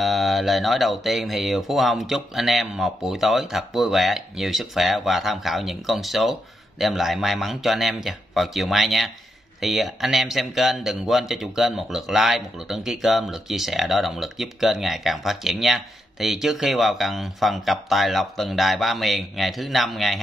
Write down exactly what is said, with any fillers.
À, lời nói đầu tiên thì Phú Hồng chúc anh em một buổi tối thật vui vẻ, nhiều sức khỏe và tham khảo những con số đem lại may mắn cho anh em vào chiều mai nha. Thì anh em xem kênh đừng quên cho chủ kênh một lượt like, một lượt đăng ký kênh, một lượt chia sẻ, đó động lực giúp kênh ngày càng phát triển nha. Thì trước khi vào cần phần cặp tài lộc từng đài ba miền ngày thứ năm ngày